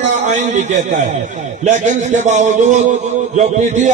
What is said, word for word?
आइन भी कहता है, लेकिन इसके बावजूद जो पीटीआई